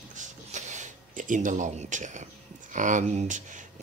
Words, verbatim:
in the long term. And